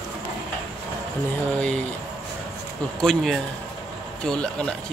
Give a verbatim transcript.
này hơi cung nha chôn lại cái này